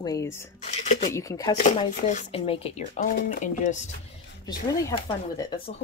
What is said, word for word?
ways that you can customize this and make it your own and just just really have fun with it. That's the whole